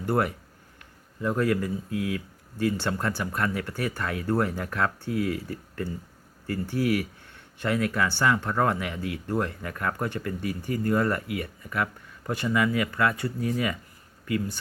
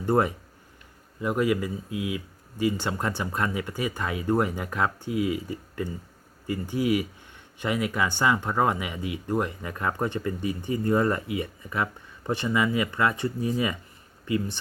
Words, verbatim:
ด้วยแล้วก็ยังเป็นมีดินสำคัญสำคัญในประเทศไทยด้วยนะครับที่เป็นดินที่ใช้ในการสร้างพระรอดในอดีตด้วยนะครับก็จะเป็นดินที่เนื้อละเอียดนะครับเพราะฉะนั้นเนี่ยพระชุดนี้เนี่ยพิมพ์